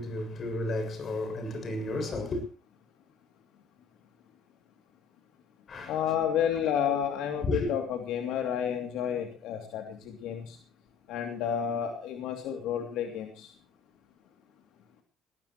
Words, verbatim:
to, to relax or entertain yourself? Uh, well, uh, I'm a bit of a gamer. I enjoy uh, strategy games and uh, immersive role play games.